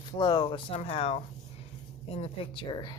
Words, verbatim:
flow somehow in the picture.